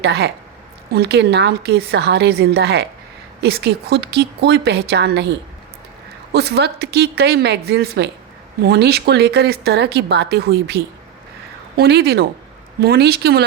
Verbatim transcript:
है, उनके नाम के सहारे जिंदा है, इसकी खुद की कोई पहचान नहीं। उस वक्त की कई मैगजीन्स में मोहनीश को लेकर इस तरह की बातें हुई भी। उन्हीं दिनों मोहनीश की